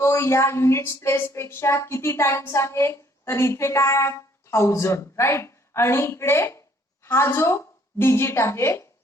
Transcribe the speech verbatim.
तो या units place पेक्षा किती टाइम्स आहे, तर इथे काय थाउजंड, राईट. आणि इकडे हा जो डिजिट आहे